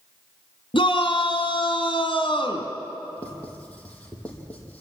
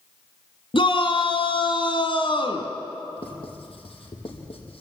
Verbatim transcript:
Gol!